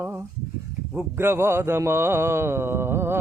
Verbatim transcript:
ఉగ్రవాదమా